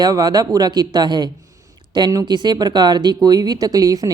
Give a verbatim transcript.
ਵਾਅਦਾ ਪੂਰਾ ਕੀਤਾ ਹੈ। ਤੈਨੂੰ ਕਿਸੇ ਪ੍ਰਕਾਰ ਦੀ ਕੋਈ ਵੀ ਤਕਲੀਫ ਨਹੀਂ